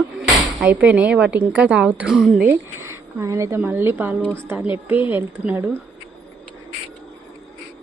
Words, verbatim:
అయిపోయినాయి, వాటి ఇంకా తాగుతూ ఉంది. ఆయనైతే మళ్ళీ పాలు పోస్తా అని చెప్పి వెళ్తున్నాడు.